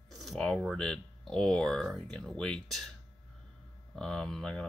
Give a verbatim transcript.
forward it, or you can wait. Um, I'm not gonna